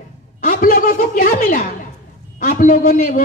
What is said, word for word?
आप लोगों को क्या मिला? आप लोगों ने वो